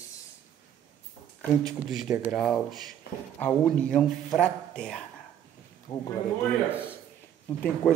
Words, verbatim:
Cântico dos Degraus, a união fraterna. Oh, glória a Deus. Não tem coisa